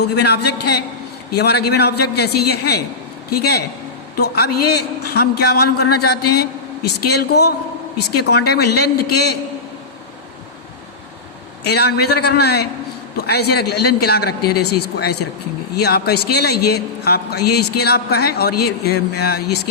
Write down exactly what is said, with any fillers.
वो given object है, ये हमारा गिवन ऑब्जेक्ट जैसे ये है, ठीक है। तो अब ये हम क्या मालूम करना चाहते हैं, स्केल को इसके कांटेक्ट में लेंथ के एलान मेजर करना है। तो ऐसे रख लेंथ के लाग रखते हैं, जैसे इसको ऐसे रखेंगे, ये आपका स्केल है, ये आपका ये स्केल आपका है और ये, ये स्केल